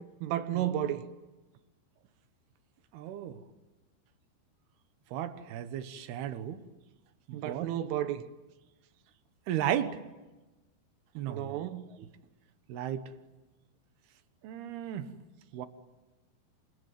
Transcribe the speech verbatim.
but no body. Oh, what has a shadow But but no body. light? No, No, light. Mm, wha-